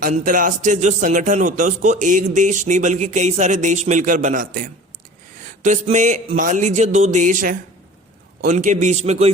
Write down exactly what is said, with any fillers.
अंतर्राष्ट्रीय जो संगठन होता है उसको एक देश नहीं बल्कि कई सारे देश मिलकर बनाते हैं। तो इसमें मान लीजिए दो देश हैं, उनके बीच में कोई